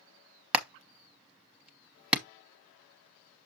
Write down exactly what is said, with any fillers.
(no speech)